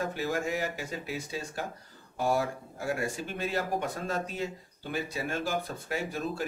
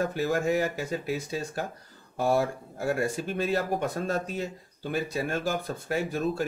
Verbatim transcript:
Flavour है या कैसे टेस्ट है इसका। और अगर रेसिपी मेरी आपको पसंद आती है तो मेरे चैनल को आप सब्सक्राइब जरूर करिए।